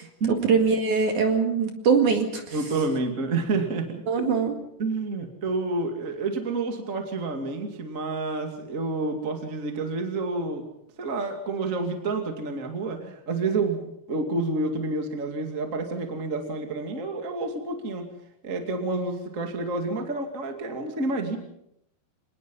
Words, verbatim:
Então, pra mim é, é um tormento. Eu tormento, né? Aham. Eu, eu, tipo, não ouço tão ativamente, mas eu posso dizer que às vezes eu, sei lá, como eu já ouvi tanto aqui na minha rua, às vezes eu, eu uso o YouTube Music, né? Às vezes aparece a recomendação ali pra mim, eu, eu ouço um pouquinho. É, tem algumas músicas que eu acho legalzinho, mas que é uma, é uma música animadinha.